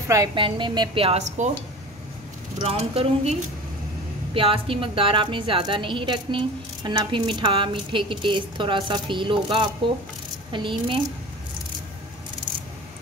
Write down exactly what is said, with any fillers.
Fry pan में मैं प्याज को ब्राउन करूँगी। प्याज की मकदार आपने ज़्यादा नहीं रखनी, वरना फिर मीठा मीठे की टेस्ट थोड़ा सा फील होगा आपको हलीम में।